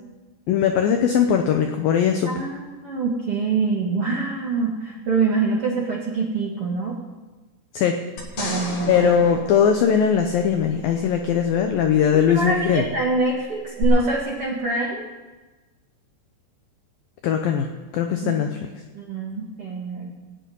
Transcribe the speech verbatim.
Me parece que es en Puerto Rico, por ella supe. Ah, ok, wow. Pero me imagino que se fue chiquitico, ¿no? Sí, Para no. pero todo eso viene en la serie, Mary. Ahí si la quieres ver, la vida de Luis Claro, y está Miguel. en Netflix. No sé si está en Prime. Creo que no, creo que está en Netflix. Mm, ok.